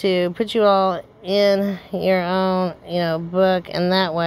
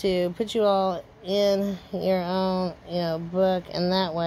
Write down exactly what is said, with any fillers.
to put you all in your own, you know, book, and that way